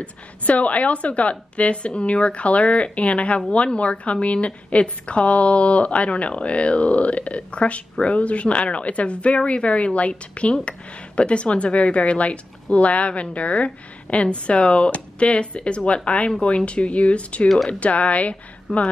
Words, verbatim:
So I also got this newer color, and I have one more coming. It's called, I don't know, uh, Crushed Rose or something. I don't know. It's a very, very light pink, but this one's a very, very light lavender. And so this is what I'm going to use to dye my